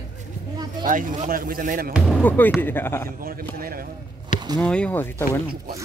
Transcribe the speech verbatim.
Ay, si me como la camiseta negra mejor. Uy, ya. Si me como la camiseta negra mejor. No, hijo, así está bueno.